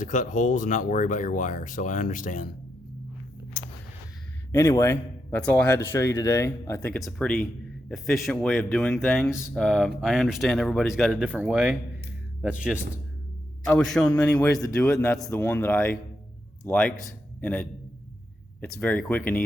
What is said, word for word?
to cut holes and not worry about your wire, so I understand. Anyway, that's all I had to show you today. I think it's a pretty efficient way of doing things. Uh, I understand everybody's got a different way. That's just, I was shown many ways to do it, and that's the one that I liked, and it it's very quick and easy.